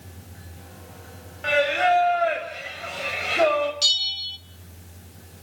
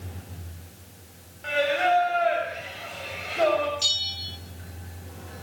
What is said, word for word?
(no speech)